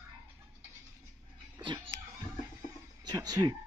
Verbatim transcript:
Chat, chat, Sue.